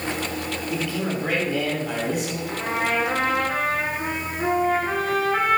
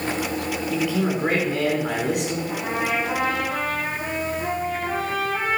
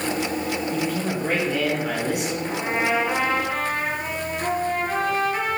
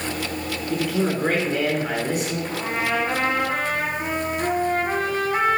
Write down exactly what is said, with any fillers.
He became a great man by listening